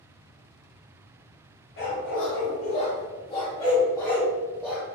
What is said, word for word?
(no speech)